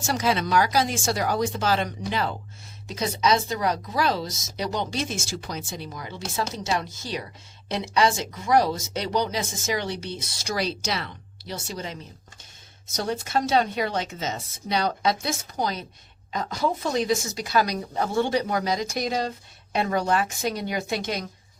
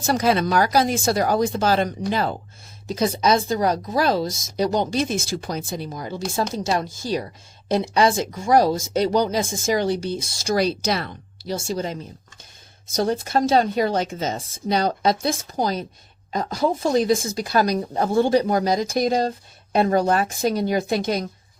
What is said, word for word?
some kind of mark on these so they're always the bottom? No, because as the rug grows, it won't be these two points anymore. It'll be something down here. And as it grows, it won't necessarily be straight down. You'll see what I mean. So let's come down here like this. Now, at this point, uh, hopefully this is becoming a little bit more meditative and relaxing, and you're thinking,